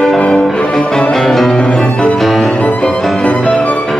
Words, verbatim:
(no speech)